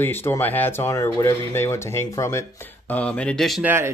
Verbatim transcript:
store my hats on or whatever you may want to hang from it. Um, in addition to that,